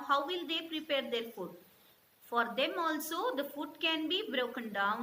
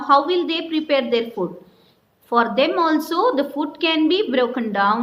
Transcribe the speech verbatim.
how will they prepare their food? For them also the food can be broken down